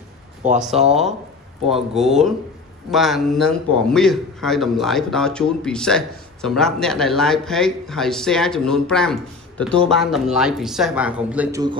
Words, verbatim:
bỏ xó bỏ gỗ bàn nâng bỏ mía hai đầm lái và đo chún bị xe sầm ráp nè này like page hay xe chùm luôn pram từ tô ban đầm lái bị xe và không lên chui